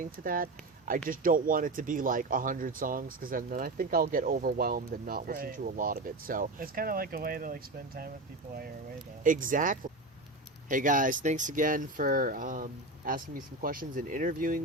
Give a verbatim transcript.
to that. I just don't want it to be like a hundred songs, because then, then I think I'll get overwhelmed and not listen right. to a lot of it. So it's kind of like a way to like spend time with people while you're away, though. Exactly. Hey guys, thanks again for um, asking me some questions and interviewing